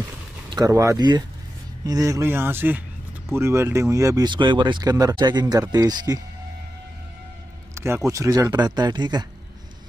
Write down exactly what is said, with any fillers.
करवा दिए। ये देख लो यहाँ से पूरी वेल्डिंग हुई है। अभी इसको एक बार इसके अंदर चेकिंग करते हैं इसकी क्या कुछ रिजल्ट रहता है। ठीक है।